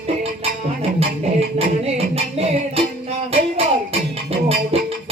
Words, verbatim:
நானே நானே நானே